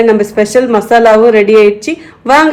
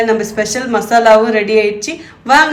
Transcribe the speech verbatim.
நம்ம ஸ்பெஷல் மசாலாவும் ரெடி ஆயிடுச்சு. வாங்க